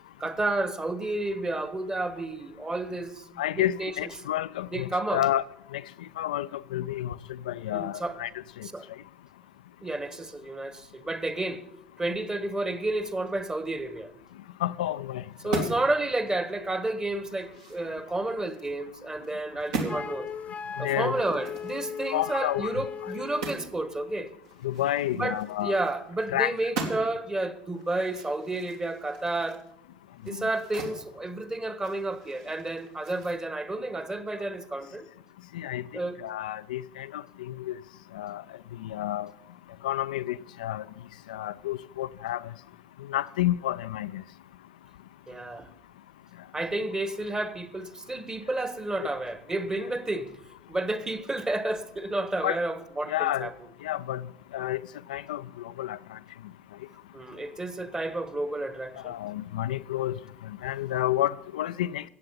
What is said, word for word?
Qatar, Saudi Arabia, Abu Dhabi, all these I guess big next nations, World Cup, they next come up uh, next FIFA World Cup will be hosted by in uh, some, United States, so, right? yeah, next is the United States. But again, twenty thirty-four again it's won by Saudi Arabia. Oh my! So it's not only like that. Like other games, like uh, Commonwealth Games, and then I'll give you one more. Uh, yeah. Formula One. These things Formula are Europe European sports, okay? Dubai. But uh, yeah, but track. They make sure, yeah, Dubai, Saudi Arabia, Qatar. These are things. Everything are coming up here, and then Azerbaijan. I don't think Azerbaijan is counted. See, I think uh, uh, these kind of things is uh, the uh, economy which uh, these uh, two sports have is nothing for them, I guess. Yeah. I think they still have people. Still, people are still not aware. They bring the thing, but the people there are still not aware but, of what yeah, things happen. Yeah, but uh, it's a kind of global attraction, right? Mm, it is a type of global attraction. Uh, money flows different. And uh, what what is the next?